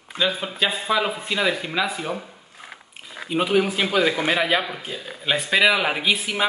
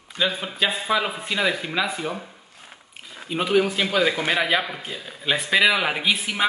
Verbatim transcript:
Ya se fue a la oficina del gimnasio y no tuvimos tiempo de comer allá porque la espera era larguísima